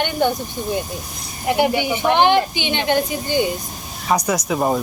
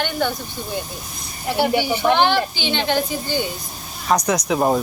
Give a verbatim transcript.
সব শুরু হয়ে গেছে একা সব তিন একা ছিদ্র আস্তে আস্তে বাবা